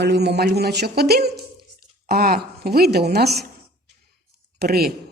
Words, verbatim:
Малюємо малюночок один, а вийде у нас при